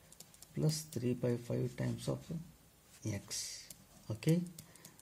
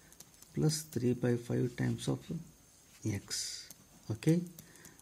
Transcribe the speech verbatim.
plus three by five times of x. Okay,